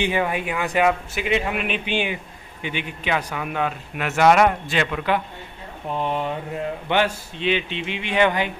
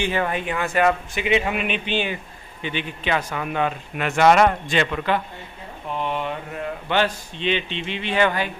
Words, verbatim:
है भाई। यहाँ से आप सिगरेट हमने नहीं पी है। ये देखिए क्या शानदार नज़ारा जयपुर का। और बस ये टीवी भी है भाई।